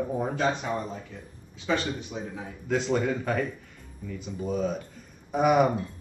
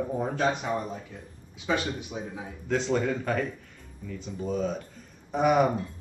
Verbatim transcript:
Orange. That's how I like it, especially this late at night. This late at night, you need some blood. Um,